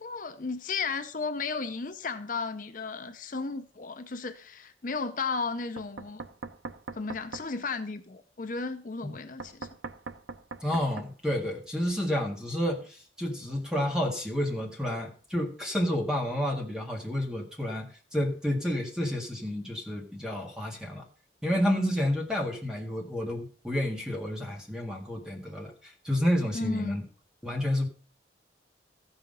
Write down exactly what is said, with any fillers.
不，你既然说没有影响到你的生活，就是没有到那种怎么讲吃不起饭的地步，我觉得无所谓的。其实，哦，对对，其实是这样，只是就只是突然好奇，为什么突然就甚至我爸爸妈妈都比较好奇，为什么突然这对这个这些事情就是比较花钱了。因为他们之前就带我去买衣服，我我都不愿意去的，我就说哎随便网购点得了，就是那种心理呢，嗯，完全是